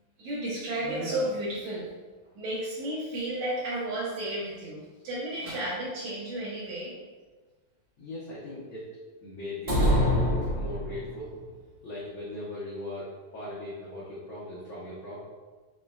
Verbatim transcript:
You describe it so beautiful. Makes me feel like I was there with you. Tell me, did traveling change you anyway? Yes, I think it made me more grateful. Like whenever you are far away about your problems from your abroad,